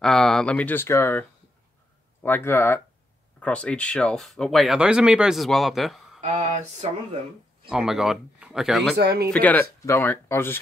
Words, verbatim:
Uh, let me just go like that across each shelf. Oh, wait, are those amiibos as well up there? Uh, some of them. Oh my god. Okay, let, forget it. Don't worry. I'll just